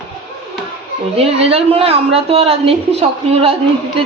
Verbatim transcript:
ওদের রেজাল্ট মানে আমরা তো আর রাজনীতি সক্রিয় রাজনীতিতে